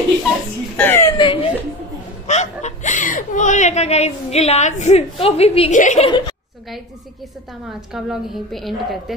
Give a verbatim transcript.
वो देखा गाइस गिलास कॉफी पी के। तो गाइस इसी के साथ हम आज का व्लॉग यहीं पे एंड करते हैं।